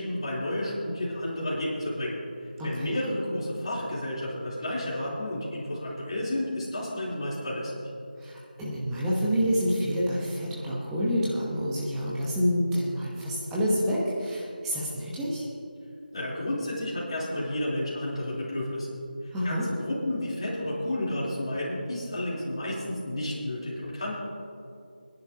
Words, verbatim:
Betrieben, weil neue Studien andere Ergebnisse bringen. Wenn Okay. mehrere große Fachgesellschaften das Gleiche raten und die Infos aktuell sind, ist das meist verlässlich. In meiner Familie sind viele bei Fett oder Kohlenhydraten unsicher und lassen dann mal fast alles weg. Ist das nötig? Naja, grundsätzlich hat erstmal jeder Mensch andere Bedürfnisse. Ganze Aha. Gruppen wie Fett oder Kohlenhydrate zu meiden, ist allerdings meistens nicht nötig und kann